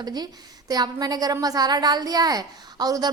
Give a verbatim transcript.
सब्जी। तो यहाँ पे मैंने गरम मसाला डाल दिया है और उधर